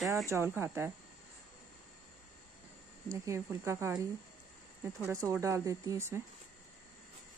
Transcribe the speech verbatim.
सकता है और चावल खाता है। देखिए फुल्का खा रही है। मैं थोड़ा सा और डाल देती हूँ इसमें।